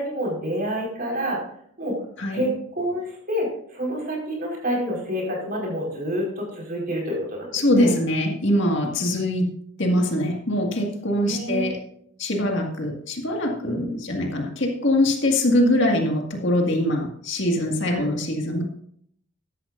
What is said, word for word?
にも出会いから、もうはい。結婚して、その先のふたりの生活までもうずっと続いているということなんですそうでね。すね、今続いてますね。もう結婚しへえ。てしばらくしばらくじゃないかな、結婚してすぐぐらいのところで今、シーズン最後のシーズン